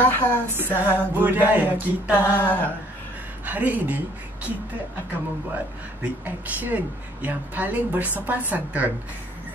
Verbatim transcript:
Bahasa budaya kita. Hari ini kita akan membuat reaction yang paling bersopan santun.